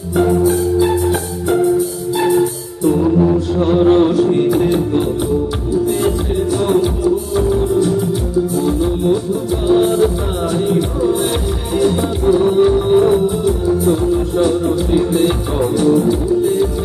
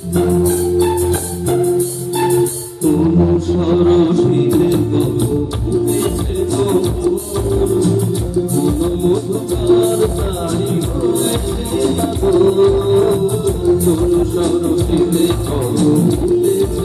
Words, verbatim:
সরসিতে কবু